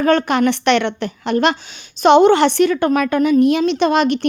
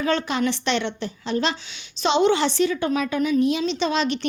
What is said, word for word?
ಗಳು ಕಾಣಿಸ್ತಾ ಇರುತ್ತೆ ಅಲ್ವಾ. ಸೊ ಅವರು ಹಸಿರು ಟೊಮ್ಯಾಟೋನ ನಿಯಮಿತವಾಗಿ